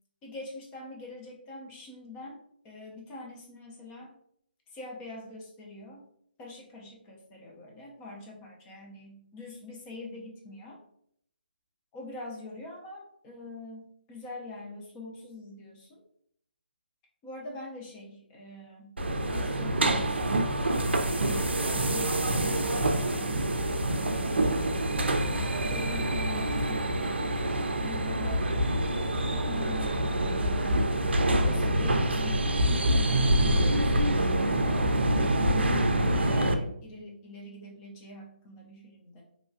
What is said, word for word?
Bir geçmişten, bir gelecekten, bir şimdiden e, bir tanesini mesela siyah beyaz gösteriyor. Karışık karışık gösteriyor böyle parça parça, yani düz bir seyirde gitmiyor. O biraz yoruyor ama e, güzel yani, böyle soluksuz izliyorsun. Bu arada ben de şey e, aksiyon filmi severim. Bir e, gerilim filmlerini hani böyle hmm, nasıl diyeyim, duygusunu veriyor. Yani bir karakterin ileri, ileri gidebileceği hakkında bir filmdi.